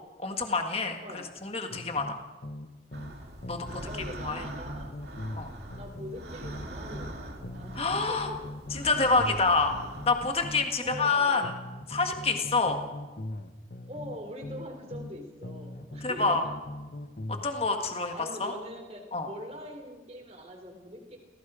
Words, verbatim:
엄청 많이 해. 그래서 종류도 되게 많아. 너도 보드게임 좋아해? 어. 나 보드게임 좋아해. 진짜 대박이다. 나 보드게임 집에 한 사십 개 있어. 어, 우리도 한 그 정도 있어. 대박. 어떤 거 주로 해봤어? 어.